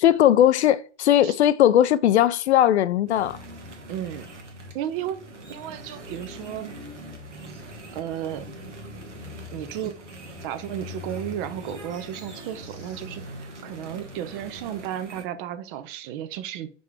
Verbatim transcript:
所以狗狗是，所以所以狗狗是比较需要人的。嗯，因为因为因为就比如说，呃，你住，假如说你住公寓，然后狗狗要去上厕所，那就是可能有些人上班大概八个小时，也就是